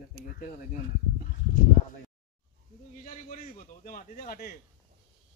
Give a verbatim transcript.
ইয়েতে দিও না কিন্তু ইজারি করে দিব তো ওতে মাটি দিয়ে কাটে